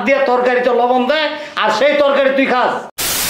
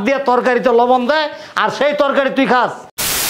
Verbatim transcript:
দিয়ে তরকারিতে লবণ দেয় আর সেই তরকারি তুই খাস।